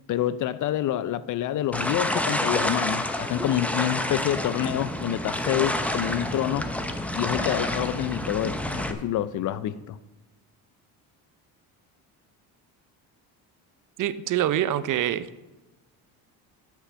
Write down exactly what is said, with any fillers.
pero trata de lo, la pelea de los dioses entre los hermanos. Hacen como una especie de torneo donde está Zeus como un trono y es el que hace orden y todo eso. No sé si lo, si lo has visto. Sí, sí lo vi, aunque